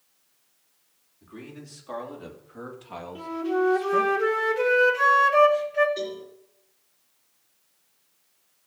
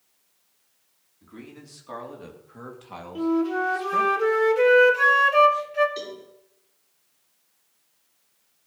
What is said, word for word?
The green and scarlet of curved tiles spread